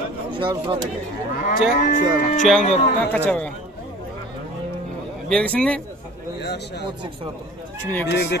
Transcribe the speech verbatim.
Çuyan zor. Kaça var? Belgisini ne? otuz sekiz lira.